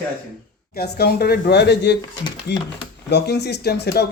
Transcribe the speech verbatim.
আছে। ক্যাশ কাউন্টারের ড্রয়ারে যে কি লকিং সিস্টেম সেটাও